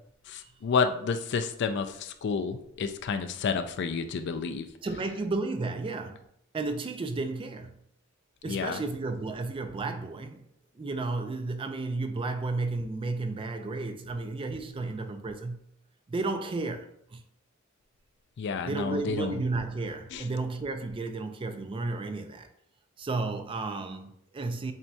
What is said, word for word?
what the system of school is kind of set up for you to believe. To make you believe that, yeah. And the teachers didn't care, especially yeah. if you're a bla- if you're a black boy. You know, I mean, you black boy making making bad grades. I mean, yeah, he's just going to end up in prison. They don't care. Yeah, they don't no, really, they don't. do not care, and they don't care if you get it. They don't care if you learn it or any of that. So, um, and see.